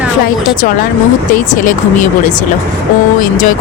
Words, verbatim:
ফ্লাইটটা চলার মুহূর্তেই ছেলে ঘুমিয়ে পড়েছিল। ও এনজয়